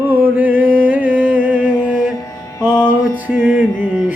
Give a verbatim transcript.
করে আছি